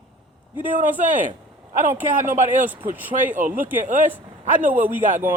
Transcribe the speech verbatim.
You know what I'm saying? I don't care how nobody else portray or look at us. I know what we got going on.